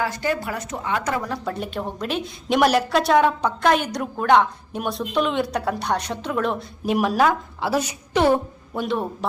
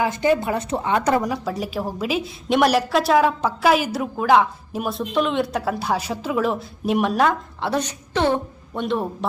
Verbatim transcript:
ಅಷ್ಟೇ ಬಹಳಷ್ಟು ಆತರವನ್ನು ಪಡಲಿಕ್ಕೆ ಹೋಗಬೇಡಿ. ನಿಮ್ಮ ಲೆಕ್ಕಾಚಾರ ಪಕ್ಕ ಇದ್ದರೂ ಕೂಡ ನಿಮ್ಮ ಸುತ್ತಲೂ ಇರತಕ್ಕಂತಹ ಶತ್ರುಗಳು ನಿಮ್ಮನ್ನು ಆದಷ್ಟು ಒಂದು